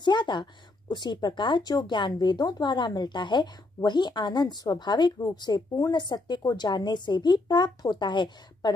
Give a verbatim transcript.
ज्यादा। उसी प्रकार जो ज्ञान वेदों द्वारा मिलता है वही आनंद स्वाभाविक रूप से पूर्ण सत्य को जानने से भी प्राप्त होता है, पर